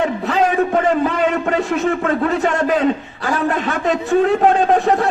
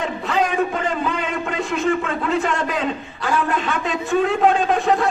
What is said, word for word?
ভাইয়ের উপরে, মায়ের উপরে, শিশুর উপরে গুলি চালাবেন, আর আমরা হাতে চুরি পরে বসে থাকবো।